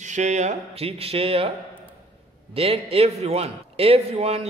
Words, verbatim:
share, click share. Then everyone, everyone